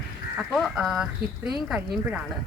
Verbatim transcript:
അപ്പോൾ ഇത്രയും കഴിയുമ്പോഴാണ്